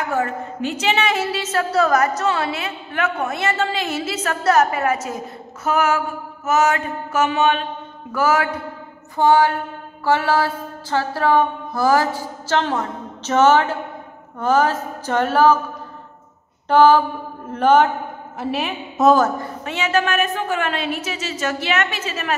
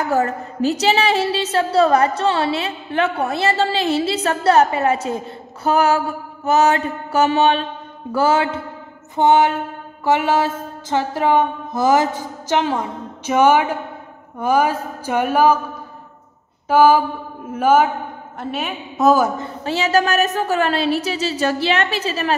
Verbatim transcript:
આગળ નીચેના હિન્દી શબ્દો વાંચો અને લખો। અહીંયા તમને હિન્દી શબ્દ આપેલા છે ખગ, પઢ, કમલ, ગઢ, ફલ, કલશ, છત્ર, હજ, ચમન, જડ, હસ, ઝલક, ટબ, લટ અને ભવન। અહીંયા તમારે શું કરવાનું, નીચે જે જગ્યા આપી છે તેમાં